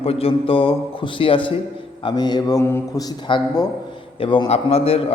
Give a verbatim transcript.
পর্যন্ত খুশি আছি আমি এবং খুশি থাকব এবং আপনাদের